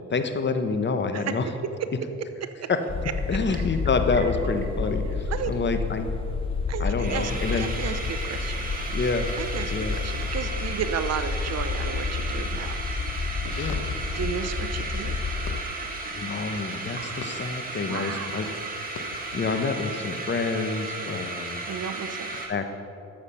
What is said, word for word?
Thanks for letting me know, I had no idea. He thought that was pretty funny. Let me I'm like, "I I I let don't me know," ask you and let then me ask you a question. Yeah, Let me ask you a yeah, question, because you're getting a lot of joy out of what you do now. yeah. Do you miss what you did? No, that's the sad thing, I was I Wow. you know, I met with some friends, um, And that was it. back